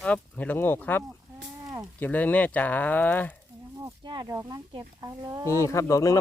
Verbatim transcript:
ครับเห็ดละโงกครับเก็บเลยแม่จ๋าเห็ดละโงกจ้าดอกนั้นเก็บเอาเลยนี่ครับดอกนึง